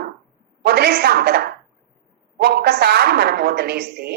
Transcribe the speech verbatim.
వదిలేస్తాం కదా. ఒక్కసారి మనం వదిలేస్తే